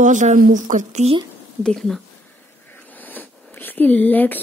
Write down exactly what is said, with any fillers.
बहुत ज्यादा मूव करती है, देखना इसकी लेग्स